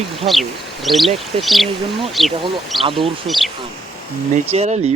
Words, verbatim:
ঠিকভাবে রিল্যাক্সেশনের জন্য এটা হলো আদর্শ স্থান। ন্যাচারালি